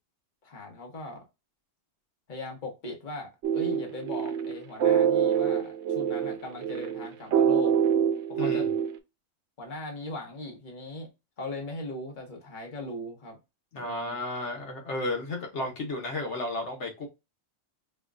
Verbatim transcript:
ฐานเขาก็พยายามปกปิดว่าเอ้ยอย่าไปบอกไอ้หัวหน้าที่ว่าชุดนั้นกำลังจะเดินทางกลับมาโลกเพราะเขาจะหัวหน้ามีหวังอีกทีนี้เขาเลยไม่ให้รู้แต่สุดท้ายก็รู้ครับอ่าเออถ้าลองคิดดูนะถ้าเกิดว่าเราเราต้องไปกุ๊ก